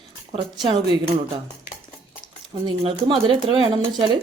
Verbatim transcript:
കുറച്ചാണ് ഉപയോഗിക്കുന്നുള്ളൂ കേട്ടോ. നിങ്ങൾക്ക് മധുരം എത്ര വേണമെന്ന് വെച്ചാൽ